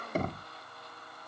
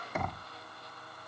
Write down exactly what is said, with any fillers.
(no speech)